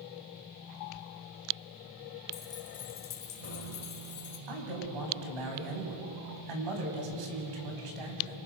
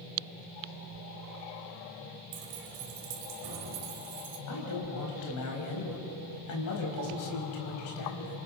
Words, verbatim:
I don't want to marry anyone, and Mother doesn't seem to understand that.